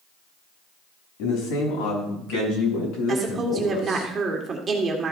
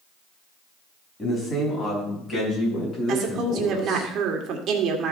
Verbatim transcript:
In the same autumn, Genji went to the I suppose you have not temple. heard from any of my